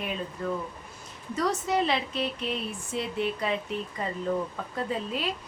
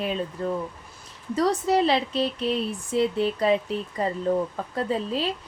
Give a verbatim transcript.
ಹೇಳಿದ್ರು. ದೂಸರೆ ಲಡ್ಕೆ K ಇಜ್ಜೆ ದೇಕರ್ teak ಕರ್ಲೋ, ಪಕ್ಕದಲ್ಲಿ